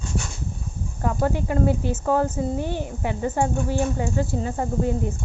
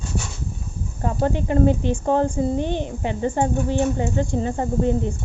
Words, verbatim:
కాకపోతే ఇక్కడ మీరు తీసుకోవాల్సింది పెద్ద సగ్గు బియ్యం ప్లేస్లో చిన్న సగ్గు బియ్యం తీసుకోవాలి.